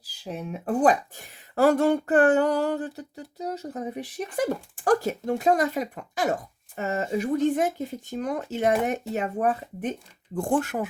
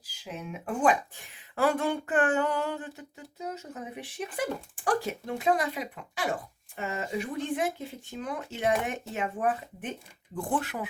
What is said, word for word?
Chaîne, voilà. Hein, donc, euh, je suis en train de réfléchir. C'est bon, ok. Donc là, on a fait le point. Alors, euh, je vous disais qu'effectivement, il allait y avoir des gros changements.